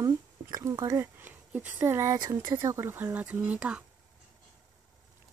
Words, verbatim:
그런 거를 입술에 전체적으로 발라줍니다.